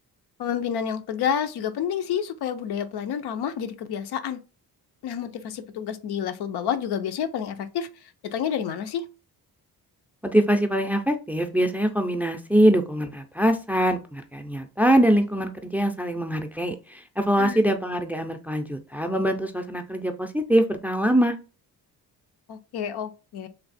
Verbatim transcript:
Pemimpinan yang tegas juga penting sih supaya budaya pelayanan ramah jadi kebiasaan. Nah, motivasi petugas di level bawah juga biasanya paling efektif. Datangnya dari mana sih? Motivasi paling efektif biasanya kombinasi dukungan atasan, penghargaan nyata, dan lingkungan kerja yang saling menghargai. Evaluasi dan penghargaan berkelanjutan membantu suasana kerja positif bertahan lama. Oke, oke.